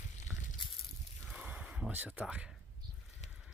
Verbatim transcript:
Ось отак.